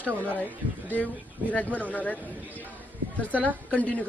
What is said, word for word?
होणार आहे, देव विराजमान होणार आहेत. तर चला कंटिन्यू